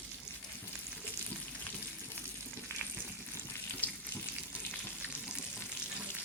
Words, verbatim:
(no speech)